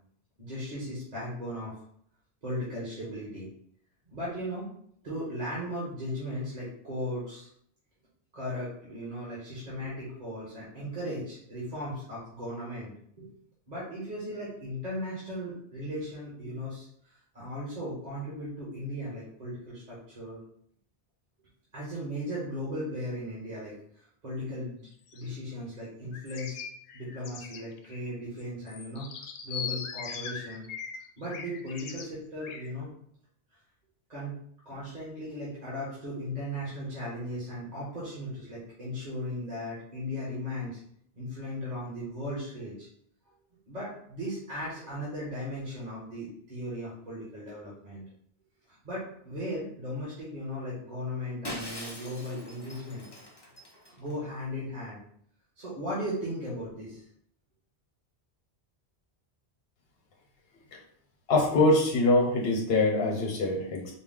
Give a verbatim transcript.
Justice is backbone of political stability. But you know, through landmark judgments like courts, correct, you know, like systematic faults and encourage reforms of government. But if you see like international relation, you know, s- also contribute to India like political structure as a major global player in India, like political d- decisions like influence diplomacy, like trade, defense, and you know global cooperation. But the political sector, you know, con- constantly like adapts to international challenges and opportunities, like ensuring that India remains influential on the world stage. But this adds another dimension of the theory of political development, but where domestic, you know, like government and you know global engagement go hand in hand. So what do you think about this? Of course, you know, it is there, as you said.